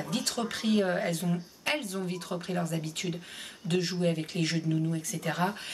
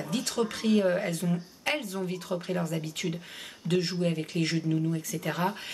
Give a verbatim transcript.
vite repris, euh, elles ont elles ont vite repris leurs habitudes de jouer avec les jeux de nounou, et cetera.